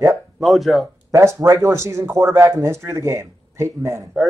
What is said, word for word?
Yep. Mojo. Best regular season quarterback in the history of the game, Peyton Manning. Very